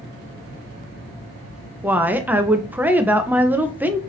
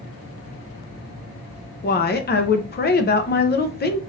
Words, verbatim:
Why, I would pray about my little finger.